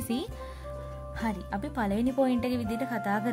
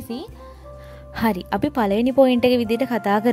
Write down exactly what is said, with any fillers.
හරි අපි පළවෙනි පොයින්ට් එක විදිහට කතා